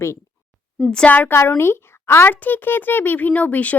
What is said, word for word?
রাখবেন, যার কারণে আর্থিক ক্ষেত্রে বিভিন্ন বিষয়